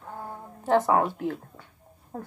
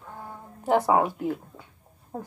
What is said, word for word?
That song was beautiful.